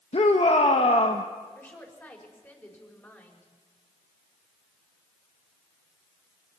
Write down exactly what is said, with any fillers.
To, uh... Her short sight extended to her mind.